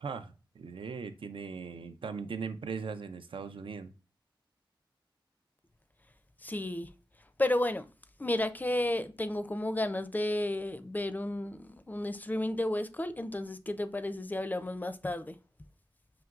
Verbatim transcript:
Ah, eh, tiene, también tiene empresas en Estados Unidos. Sí, pero bueno, mira que tengo como ganas de ver un, un streaming de Westcol, entonces, ¿qué te parece si hablamos más tarde?